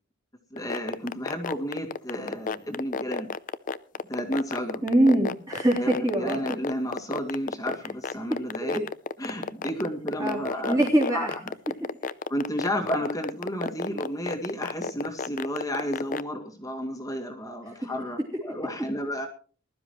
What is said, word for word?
بس آه، كنت بحب أغنية آه، ابن الجيران بتاعت نانسي عجرم. إمم. ابن أيوه. الجيران اللي أنا قصادي مش عارفة بس أعمل له إيه. دي كنت آه، لما ليه بقى؟ كنت مش عارف أنا كانت كل ما تيجي الأغنية دي أحس نفسي اللي هو إيه عايز أقوم أرقص بقى وأنا صغير بقى وأتحرك وأروح هنا بقى